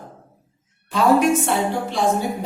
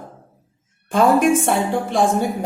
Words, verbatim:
found in cytoplasmic